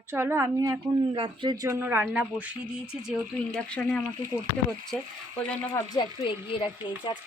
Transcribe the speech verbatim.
চলো আমিও এখন রাত্রের জন্য রান্না বসিয়ে দিয়েছি, যেহেতু ইন্ডাকশানে আমাকে করতে হচ্ছে, ওই জন্য ভাবছি একটু এগিয়ে রাখি। এই যে